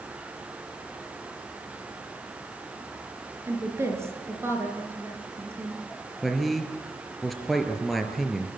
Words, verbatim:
And with this, the father looked left to the table. But he was quite of my opinion.